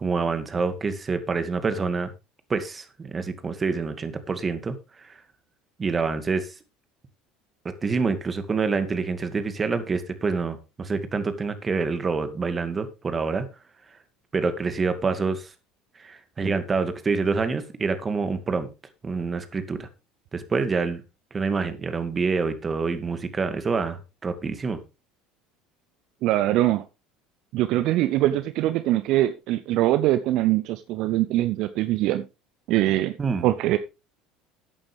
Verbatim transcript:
como avanzado que se parece a una persona, pues así como usted dice, un ochenta por ciento. Y el avance es altísimo, incluso con lo de la inteligencia artificial, aunque este pues no, no sé qué tanto tenga que ver el robot bailando por ahora, pero ha crecido a pasos agigantados. Lo que usted dice, dos años, y era como un prompt, una escritura. Después ya el- que una imagen, y ahora un video y todo, y música, eso va rapidísimo. Claro, yo creo que sí. Igual yo sí creo que tiene que, el, el robot debe tener muchas cosas de inteligencia artificial. Eh, Hmm. porque